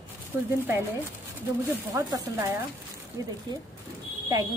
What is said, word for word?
कुछ दिन पहले जो मुझे बहुत पसंद आया, ये देखिए टैगिंग